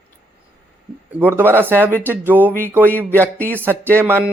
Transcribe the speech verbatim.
ਗੁਰਦੁਆਰਾ ਸਾਹਿਬ ਵਿੱਚ ਜੋ ਵੀ ਕੋਈ ਵਿਅਕਤੀ ਸੱਚੇ ਮਨ